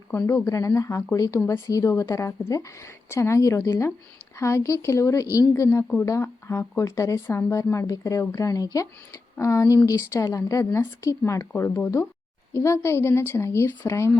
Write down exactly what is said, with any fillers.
ಇಟ್ಕೊಂಡು ಒಗ್ಗರಣೆನ ಹಾಕೊಳ್ಳಿ. ತುಂಬ ಸೀದೋಗೋ ಥರ ಹಾಕಿದ್ರೆ ಚೆನ್ನಾಗಿರೋದಿಲ್ಲ. ಹಾಗೆ ಕೆಲವರು ಇಂಗನ್ನ ಕೂಡ ಹಾಕ್ಕೊಳ್ತಾರೆ ಸಾಂಬಾರು ಮಾಡಬೇಕಾದ್ರೆ ಒಗ್ಗರಣೆಗೆ. ನಿಮ್ಗೆ ಇಷ್ಟ ಇಲ್ಲ ಅಂದರೆ ಅದನ್ನು ಸ್ಕಿಪ್ ಮಾಡ್ಕೊಳ್ಬೋದು. ಇವಾಗ ಇದನ್ನು ಚೆನ್ನಾಗಿ ಫ್ರೈ